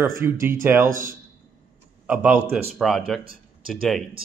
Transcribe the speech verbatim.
A few details about this project to date.